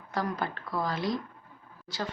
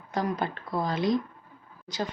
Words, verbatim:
మొత్తం పట్టుకోవాలి. మంచిగా